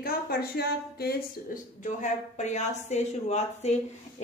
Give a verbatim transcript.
का पर्शिया के जो है प्रयास से शुरुआत से